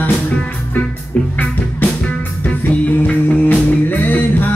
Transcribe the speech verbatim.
feeling high.